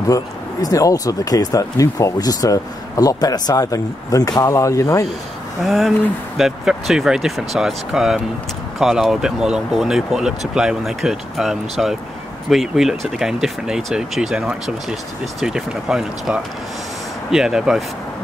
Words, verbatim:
But isn't it also the case that Newport was just a, a lot better side than, than Carlisle United? Um, they're two very different sides. Um, Carlisle were a bit more long ball, Newport looked to play when they could. Um, so we, we looked at the game differently to Tuesday night, because obviously it's, it's two different opponents. But yeah, they're both